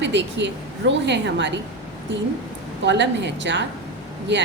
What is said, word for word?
पे देखिए रो है हमारी तीन, कॉलम है चार, ये